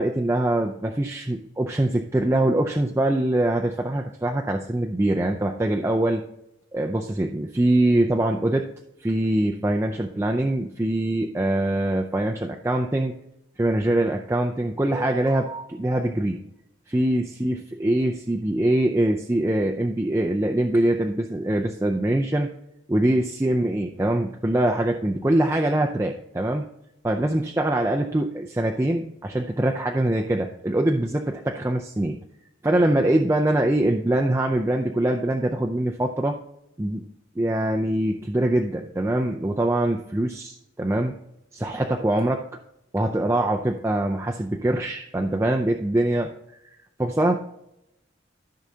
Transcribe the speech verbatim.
لقيت انها مفيش اوبشنز كتير لها، والاوبشنز بقى اللي هتتفتح لك هتتفتح لك على سن كبير. يعني انت محتاج الاول، آه، بص يا سيدي، في طبعا اوديت، في فاينانشال بلاننج، في فاينانشال اكاونتنج، في مانجيريال اكاونتنج، كل حاجه لها لها ديجري. في سي اف اي، سي بي اي، سي ام بي اي، الام بي ديت بزنس ادمنستريشن، ودي السي ام اي. تمام، كلها حاجات من دي، كل حاجه لها تراك. تمام. طيب لازم تشتغل على الاقل تو- سنتين عشان تتراك حاجه زي كده. الاوديت بالذات بتحتاج خمس سنين. فانا لما لقيت بقى ان انا ايه البلان، هعمل بلان دي كلها، البلان دي هتاخد مني فتره يعني كبيره جدا. تمام، وطبعا فلوس، تمام، صحتك وعمرك، وهتقرع وتبقى محاسب بكرش، فانت فاهم، بقيت الدنيا. فبصراحه